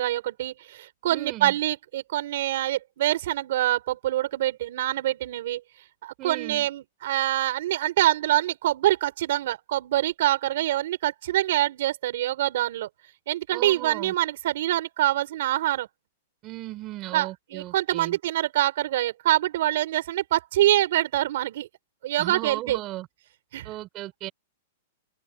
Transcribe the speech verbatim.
ఒకటి, కొన్ని హ్మ్. పల్లి ఈ కొన్ని అదే వేరుశనగ పప్పులు ఉడకబెట్టి నానబెట్టినవి, ఆహ్, కొన్ని హ్మ్. ఆహ్, అన్ని అంటే అందులో అన్ని కొబ్బరి ఖచ్చితంగా. కొబ్బరి, కాకరకాయ ఇవన్నీ ఖచ్చితంగా యాడ్ చేస్తారు యోగా దానిలో. ఎందుకంటే ఓహో! ఇవన్నీ మనకి శరీరానికి కావాల్సిన ఆహారం. హుహు. క ఓకే. ఈ ఓకే. కొంతమంది తినరు కాకరకాయ. కాబట్టి వాళ్ళేం చేస్తారంటే పచ్చియే పెడతారు మనకి యోగాకెళ్తే. ఓహో! ఓకే. ఓకే.